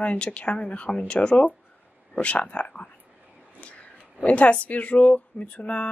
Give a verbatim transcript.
اینجا کمی میخوام اینجا رو روشن‌تر کنم. این تصویر رو میتونم